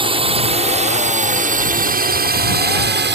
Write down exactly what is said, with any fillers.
(no speech)